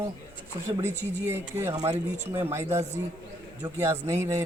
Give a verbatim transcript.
सबसे बड़ी चीज़ ये है कि हमारे बीच में माईदास जी जो कि आज नहीं रहे,